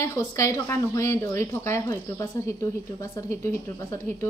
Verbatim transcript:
খোজকাঢ়ি থকা নহয় দৌৰি থকাই হয় ইটোৰ পাছত হিটো হিটোৰ পাছত হিটো হিটোৰ পাছত হিটো